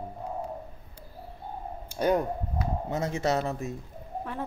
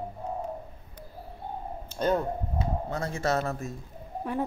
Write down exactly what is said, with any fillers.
Ayo, mana kita nanti? Mana